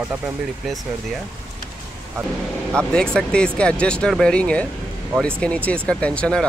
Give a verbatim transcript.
Auto पे हम भी रिप्लेस कर दिया। आप देख सकते हैं इसके एडजस्टर बेरिंग है और इसके नीचे इसका टेंशनर